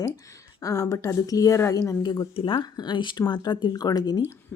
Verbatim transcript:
But ಅದು ಕ್ಲಿಯರಾಗಿ ನನಗೆ ಗೊತ್ತಿಲ್ಲ, ಇಷ್ಟು ಮಾತ್ರ ತಿಳ್ಕೊಂಡಿದ್ದೀನಿ.